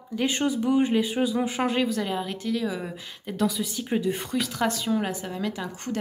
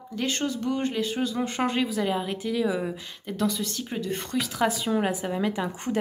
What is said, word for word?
les choses bougent, les choses vont changer, vous allez arrêter euh, d'être dans ce cycle de frustration, là, ça va mettre un coup d'arrêt.